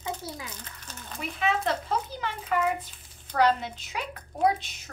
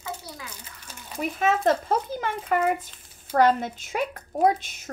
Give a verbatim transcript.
Pokemon cards. We have the Pokemon cards from the Trick or Treat.